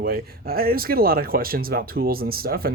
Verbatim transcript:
Anyway, I just get a lot of questions about tools and stuff, and